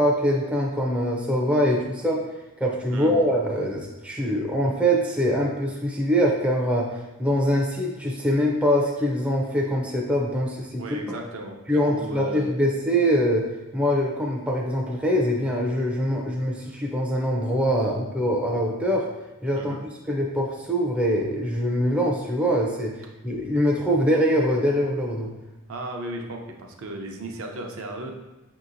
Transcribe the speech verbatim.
pas quelqu'un comme euh, ça va et tout ça, car tu Hmm. vois, euh, tu, en fait, c'est un peu suicidaire, car euh, dans un site, tu sais même pas ce qu'ils ont fait comme setup dans ce Oui, site-là. exactement. Tu entres la tête Euh, baissée, euh, moi, comme par exemple Rez, eh bien, je, je, me je me situe dans un endroit un peu à la hauteur, j'attends mhm. juste que les portes s'ouvrent et je me lance, tu vois, c'est, ils me trouvent derrière, derrière leur dos. Ah oui, oui, je compris. Parce que les initiateurs, c'est à eux.